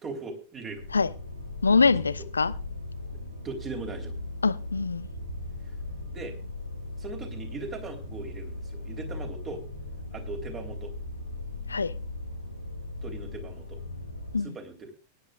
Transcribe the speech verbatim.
豆腐を入れる。はい。木綿ですか？どっちでも大丈夫。あ、うん。で、その時にゆで卵を入れるんですよ。ゆで卵と、あと手羽元、はい。鶏の手羽元、スーパーに売ってる。